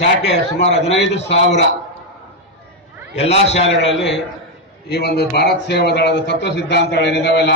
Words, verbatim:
ಶಾಖೆ ಸುಮಾರು ಹದಿನೈದು ಸಾವಿರ ಎಲ್ಲ ಶಾಲೆಗಳಲ್ಲಿ ಈ ಒಂದು ಭಾರತ ಸೇವಾ ದಳದ ತತ್ವ ಸಿದ್ಧಾಂತಗಳೇನಿದಾವೆಲ್ಲ